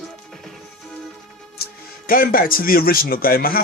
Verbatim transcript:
Going back to the original game, I have